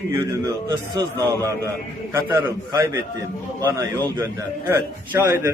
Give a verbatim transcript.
Yönümü ıssız dağlarda katarım kaybettim, bana yol gönder. Evet, şairler